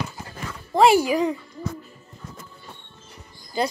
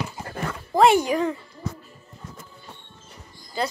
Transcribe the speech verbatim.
Ui.